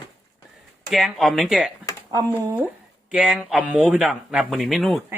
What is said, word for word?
แกงอ่อมนังแกะอ่อมหมูแกงอ่อมหมูพี่น้องนะครับมื้อนี้เมนู